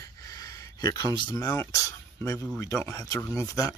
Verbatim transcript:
Here comes the mount. Maybe we don't have to remove that.